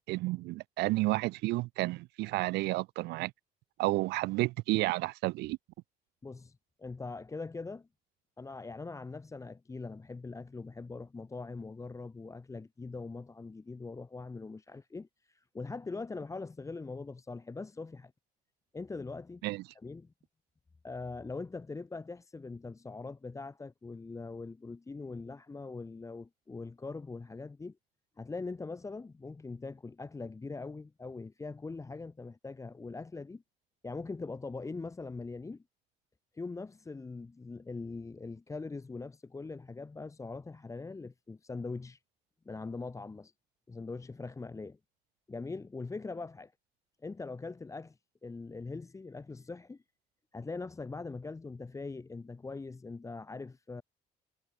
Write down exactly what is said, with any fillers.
إن أنهي واحد فيهم كان فيه فعالية أكتر معاك، أو حبيت إيه على حساب إيه؟ بص، انت كده كده، انا يعني انا عن نفسي انا اكيل، انا بحب الاكل وبحب اروح مطاعم واجرب واكله جديده ومطعم جديد واروح واعمل ومش عارف ايه. ولحد دلوقتي انا بحاول استغل الموضوع ده في صالحي. بس هو في حاجه، انت دلوقتي ماشي. جميل. آه لو انت ابتديت بقى تحسب انت السعرات بتاعتك وال والبروتين واللحمه وال والكارب والحاجات دي، هتلاقي ان انت مثلا ممكن تاكل اكله كبيره قوي قوي فيها كل حاجه انت محتاجها. والاكله دي يعني ممكن تبقى طبقين مثلا مليانين فيهم نفس ال ال الكالوريز ونفس كل الحاجات بقى، السعرات الحراريه اللي في في سندوتش من عند مطعم مثلا، سندوتش فراخ مقليه. جميل. والفكره بقى في حاجه، انت لو اكلت الاكل ال- الهيلسي، الاكل الصحي، هتلاقي نفسك بعد ما اكلته انت فايق، انت كويس، انت عارف